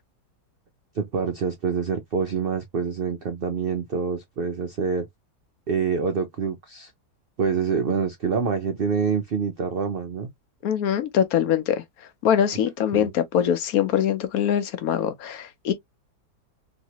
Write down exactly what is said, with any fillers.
Te parchas, puedes hacer pócimas, puedes hacer encantamientos, puedes hacer eh, Horcrux, puedes hacer, bueno, es que la magia tiene infinitas ramas, ¿no? Ujú, totalmente. Bueno, sí, también te apoyo cien por ciento con lo del ser mago.